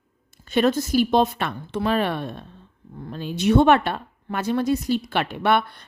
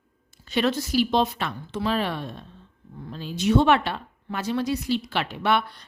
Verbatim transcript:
সেটা হচ্ছে slip of tongue. তোমার মানে জিহ্বাটা মাঝে মাঝে স্লিপ কাটে বা